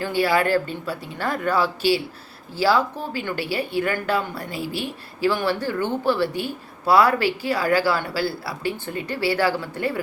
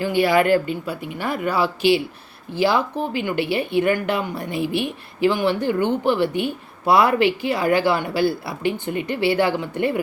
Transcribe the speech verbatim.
இவங்க யார் அப்படின்னு பார்த்தீங்கன்னா ராக்கேல், யாக்கோபினுடைய இரண்டாம் மனைவி. இவங்க வந்து ரூபவதி, பார்வைக்கு அழகானவள் அப்படின்னு சொல்லிட்டு வேதாகமத்தில்